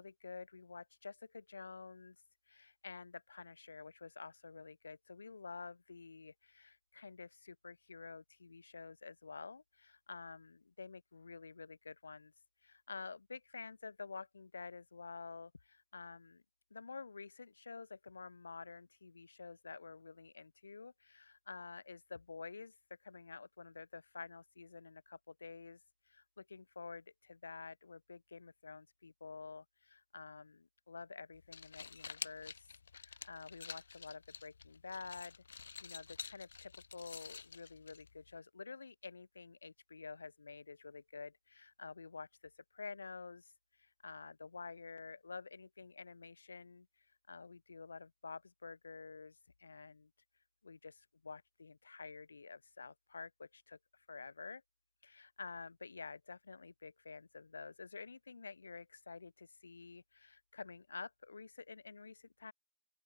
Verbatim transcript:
really good. We watched Jessica Jones and The Punisher, which was also really good. So we love the kind of superhero T V shows as well. Um, they make really, really good ones. Uh, big fans of The Walking Dead as well. Um, the more recent shows, like the more modern T V shows that we're really into, uh, is The Boys. They're coming out with one of their the final season in a couple days. Looking forward to that. We're big Game of Thrones people. Um, love everything in that universe. Uh, we watch a lot of the Breaking Bad, you know, the kind of typical, really, really good shows. Literally anything H B O has made is really good. Uh, we watch The Sopranos, uh, The Wire, love anything animation. Uh, we do a lot of Bob's Burgers, and we just watched the entirety of South Park, which took forever. Um, but yeah, definitely big fans of those. Is there anything that you're excited to see coming up recent in, in recent times?